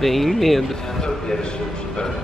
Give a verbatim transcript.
Tenho medo.